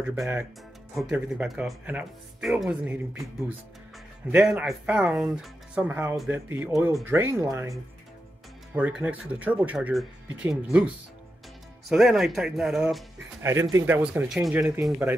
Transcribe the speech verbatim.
back, hooked everything back up, and I still wasn't hitting peak boost. And then I found somehow that the oil drain line where it connects to the turbocharger became loose. So then I tightened that up. I didn't think that was going to change anything, but I